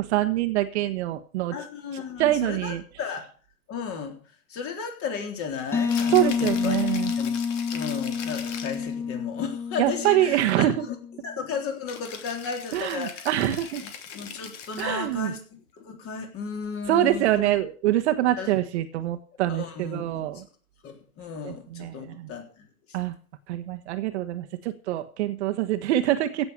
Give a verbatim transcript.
さんにんだけの、のちちっちゃああ、それだっいのに、たら、うん。それだったらいいんじゃない？そうですよワインね。でも、うん、か懐石でも。私、やっぱり あの、あの家族のこと考えちゃったから、もうちょっとな、外出とかかえ、うーそうですよん、ね。うるさくなっちゃうしと思ったんですけうん、うん、そど、うそう、ですうん、ちょっと思っね。たんです。あ、わかりました。ありがとうございました。ちょっと検討させていただきます。